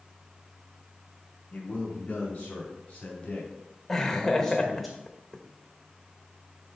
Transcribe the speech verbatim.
"It will be done, sir," said Dick. "All disposed of."